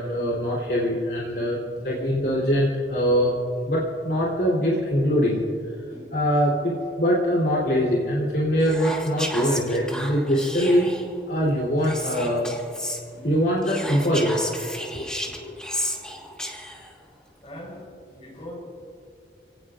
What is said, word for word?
uh, not heavy, and uh, like indulgent, uh, but not the guilt including, uh, it, but uh, not lazy, and familiar but not boring, right? And the basically uh, you want uh, you want you that have composure. just finished listening to. And because